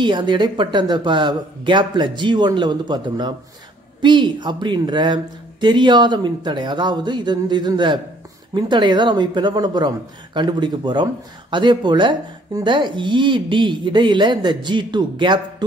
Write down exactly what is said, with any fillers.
அந்த இடைப்பட்ட அந்த கேப்ல ஜி ஒன்ல வந்து பார்த்தோம்னா பி அப்படின்ற தெரியாத மின்தடை, அதாவது இது இந்த மின்தடையை தான் நம்ம இப்ப என்ன பண்ண போறோம், கண்டுபிடிக்க போறோம். அதே போல இந்த இடி இடையில இந்த ஜி டூ கேப் டூ